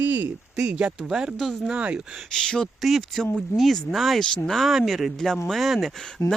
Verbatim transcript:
Ти, ти, я твердо знаю, що ти в цьому дні знаєш наміри для мене,